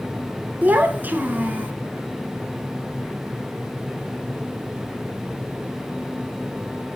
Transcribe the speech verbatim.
Your turn.